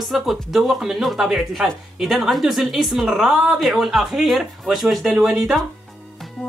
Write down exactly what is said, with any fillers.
وصلك وتذوق منه بطبيعه الحال. اذا غندوز الاسم الرابع والاخير، واش واجده الوالده؟